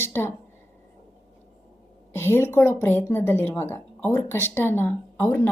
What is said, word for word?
ಕಷ್ಟ ಹೇಳ್ಕೊಳ್ಳೋ ಪ್ರಯತ್ನದಲ್ಲಿರುವಾಗ ಅವ್ರ ಕಷ್ಟನ ಅವ್ರನ್ನ